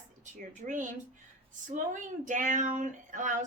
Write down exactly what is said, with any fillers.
to your dreams. Slowing down allows